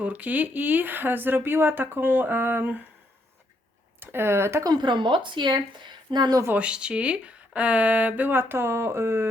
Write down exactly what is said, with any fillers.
Turki i zrobiła taką, um, e, taką promocję na nowości. E, była to